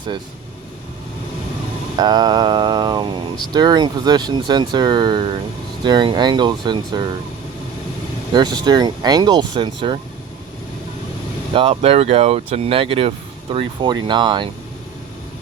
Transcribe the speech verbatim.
Um, steering position sensor, steering angle sensor. There's a steering angle sensor. Oh, there we go. It's a negative three forty-nine.